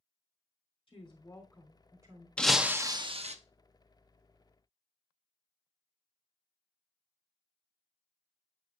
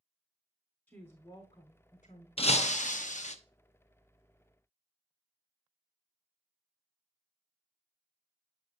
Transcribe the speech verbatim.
She's welcome. I'm trying to...